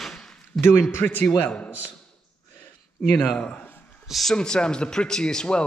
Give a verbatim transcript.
doing pretty wells. You know, sometimes the prettiest wells